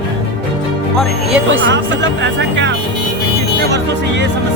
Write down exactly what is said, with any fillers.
और ये कोई मतलब ऐसा क्या कितने वर्षों से ये समस्या